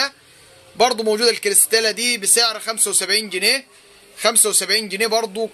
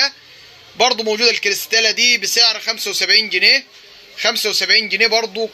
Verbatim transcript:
برضو موجودة الكريستالة دي بسعر خمسة وسبعين جنيه، خمسة وسبعين جنيه برضو.